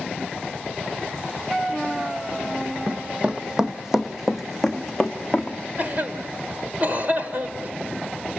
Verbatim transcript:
(no speech)